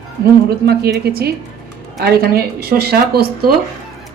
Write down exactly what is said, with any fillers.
নুন হলুদ মাখিয়ে রেখেছি। আর এখানে সর্ষা পোস্ত